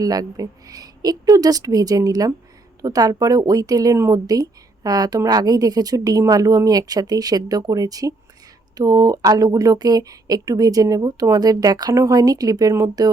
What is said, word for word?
লাগবে। একটু জাস্ট ভেজে নিলাম। তো তারপরে ওই তেলের মধ্যেই তোমরা আগেই দেখেছো ডিম আলু আমি একসাথেই সেদ্ধ করেছি। তো আলুগুলোকে একটু ভেজে নেব, তোমাদের দেখানো হয়নি ক্লিপের মধ্যে